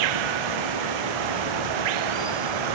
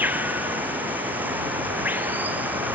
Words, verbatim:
(no speech)